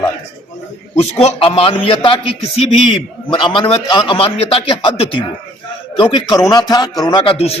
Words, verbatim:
उसको अमानवीयता की किसी भी अमानवीयता की हद थी वो, क्योंकि कोरोना था, कोरोना का दूसरा